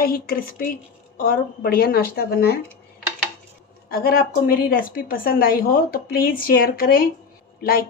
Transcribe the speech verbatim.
ही crispy और बढ़िया नाश्ता बना है। अगर आपको मेरी रेसिपी पसंद आई हो तो प्लीज़ शेयर करें, लाइक